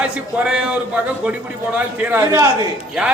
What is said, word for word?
காசு குறைய ஒரு பக்கம் கொடி பிடி போனாலும் தீராது.